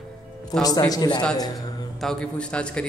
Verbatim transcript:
पूछताछ की पूछताछ ताऊ की पूछताछ करी